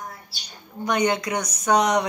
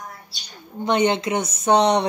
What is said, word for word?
Моя красава.